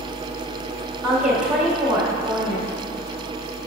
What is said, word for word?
I'll get twenty-four for a minute.